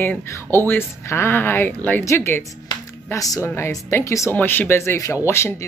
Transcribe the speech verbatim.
and always hi, like, you get. That's so nice. Thank you so much, Shibeze, if you're watching this